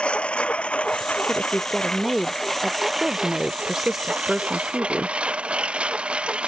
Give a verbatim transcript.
But if you've got a maid, a good maid, persisted Bertram feebly.